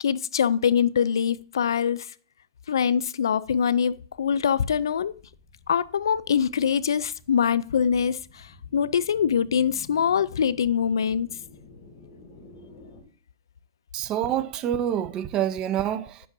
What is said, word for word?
kids jumping into leaf piles, friends laughing on a cool afternoon. Autumn encourages mindfulness, noticing beauty in small fleeting moments. So true, because you know